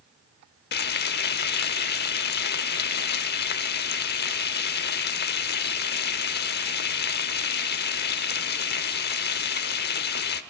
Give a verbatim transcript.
(no speech)